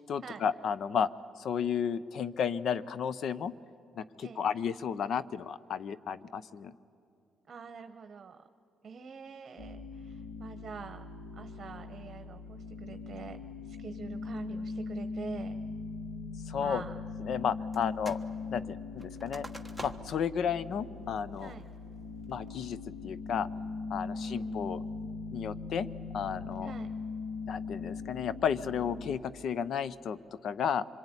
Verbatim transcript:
ととか、あの、まあ、そういう展開になる可能性も、なんか結構あええ。りえそうだなっていうのはありえありますね。ああ、なるほど。ええ。ま、じゃあ、朝 エーアイ が起こしてくれて、スケジュール管理をしてくれて、そうまあですね、ま、あの、なんていうんですかね、ま、それぐらいの、あの、はい。ま、技術っていうか、あの、進歩によって、あの、はい。なんていうんですかね、やっぱりそれを計画性がない人とかが